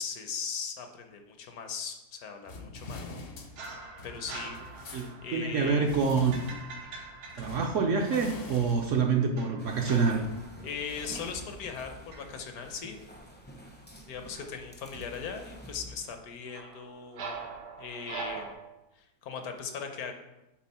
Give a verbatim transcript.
es aprender mucho más, o sea, hablar mucho más. Pero sí. ¿Tiene eh, que ver con trabajo el viaje o solamente por vacacionar? Eh, solo es por viajar, por vacacionar, sí. Digamos que tengo un familiar allá y pues me está pidiendo, eh, como tal, pues para que